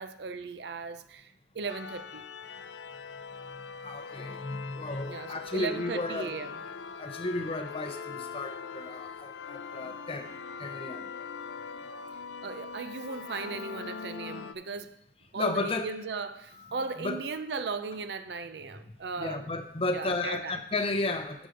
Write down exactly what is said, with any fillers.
as early as eleven thirty. Ah, okay. Well, Yeah, so actually, we were eleven thirty a m. actually we were advised to start uh, at, at uh, ten ten a m. Uh, uh, you won't find anyone at ten a m because all No, the but that Indians are all the but Indians are logging in at nine a m. Uh, yeah, but but yeah, uh, their at, at time. ten a m.